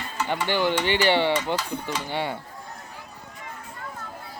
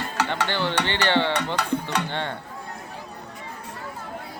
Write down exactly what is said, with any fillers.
அப்படியே ஒரு video post கொடுத்து விடுங்க.